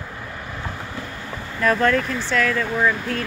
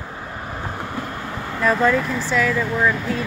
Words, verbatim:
Nobody can say that we're impeding